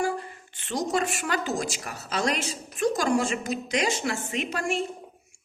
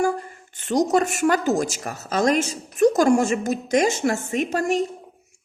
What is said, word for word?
цукор в шматочках, але й цукор може бути теж насипаний